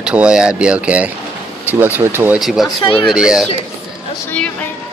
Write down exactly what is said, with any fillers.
Toy, I'd be okay. Two bucks for a toy, two bucks for a video. I'll show you my